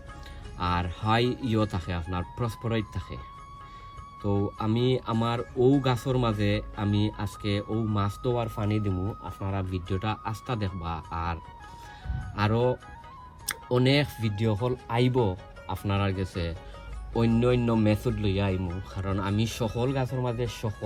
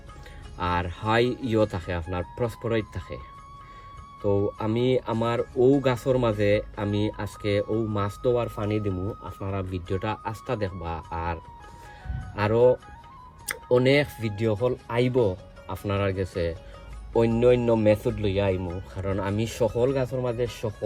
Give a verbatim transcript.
আর high ইয় থাকে আপনার প্রসপরইট থাকে। তো আমি আমার ও গাছর মাঝে আমি আজকে ও মাছ দেওয়ার পানি দিমু, আপনারা ভিডিওটা আস্থা দেখবা। আর আরও অনেক ভিডিও হল আইব আপনারা গেছে অন্য অন্য মেথড লইয়া আইমু, কারণ আমি সকল গাছের মাঝে সকল